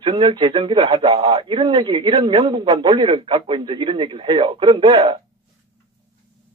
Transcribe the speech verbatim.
전력 재정비를 하자. 이런 얘기, 이런 명분과 논리를 갖고 이제 이런 얘기를 해요. 그런데